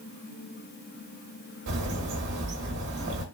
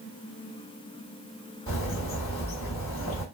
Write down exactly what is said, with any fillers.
(no speech)